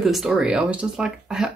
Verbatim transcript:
the story. I was just like, I,